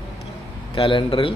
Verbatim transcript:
കലണ്ടറിൽ